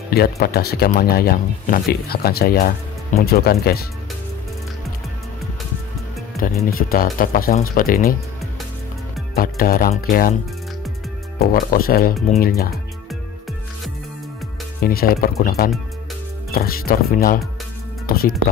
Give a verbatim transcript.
lihat pada skemanya yang nanti akan saya munculkan guys. Dan ini sudah terpasang seperti ini pada rangkaian power oscil mungilnya. Ini saya pergunakan transistor final Toshiba